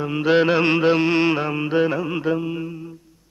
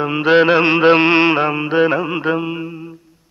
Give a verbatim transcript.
நந்தநந்தம் நந்தநந்தம்